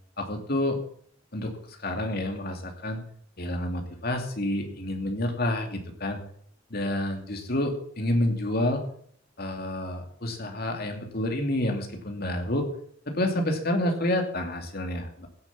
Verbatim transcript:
Aku tuh untuk sekarang ya merasakan kehilangan motivasi, ingin menyerah gitu kan, dan justru ingin menjual, eee, usaha ayam petelur ini ya meskipun baru, tapi kan sampai sekarang nggak kelihatan hasilnya, Mbak.